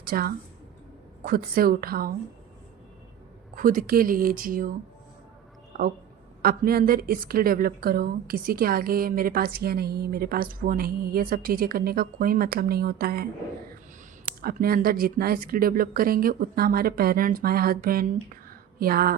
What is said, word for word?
बच्चा खुद से उठाओ, खुद के लिए जियो और अपने अंदर स्किल डेवलप करो। किसी के आगे मेरे पास ये नहीं, मेरे पास वो नहीं, ये सब चीज़ें करने का कोई मतलब नहीं होता है। अपने अंदर जितना स्किल डेवलप करेंगे उतना हमारे पेरेंट्स, हमारे हस्बैंड या